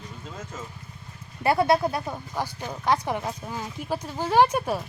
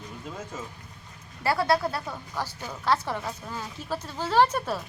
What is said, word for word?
বুঝতে পেরেছো? দেখো দেখো দেখো কষ্ট, কাজ করো কাজ করো। হ্যাঁ কী করছো বুঝতে পারছো তো?